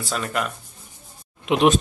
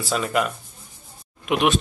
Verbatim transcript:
అనక। तो दोस्तों